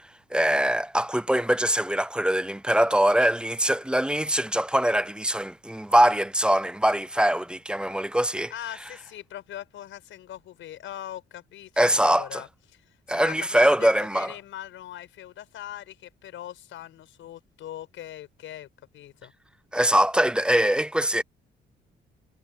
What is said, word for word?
eh, a cui poi invece seguirà quello dell'imperatore. All'inizio, all'inizio il Giappone era diviso in, in varie zone, in vari feudi, chiamiamoli così. Ah, sì, sì, proprio epoca Sengoku. Ve- Oh, ho capito Esatto. ora. E ogni feudo Sostanzialmente era in appartiene mano. in mano ai feudatari che però stanno sotto. Ok, ok, ho capito. Esatto, e, e- e questi